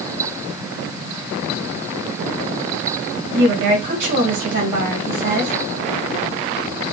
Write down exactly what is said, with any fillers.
"You are very punctual, Mister Dunbar," he said.